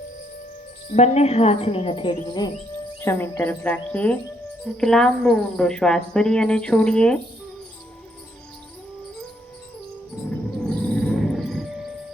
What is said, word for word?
બંને હાથની હથેળીને જમીન તરફ રાખીએ. એક લાંબો ઊંડો શ્વાસ ભરી અને છોડીએ.